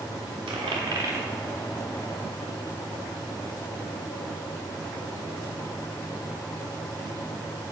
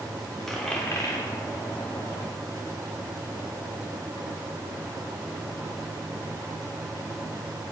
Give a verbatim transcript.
(no speech)